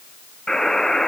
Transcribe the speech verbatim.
(no speech)